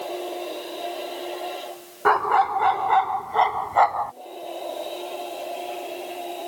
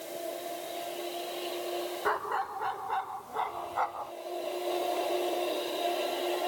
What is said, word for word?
(no speech)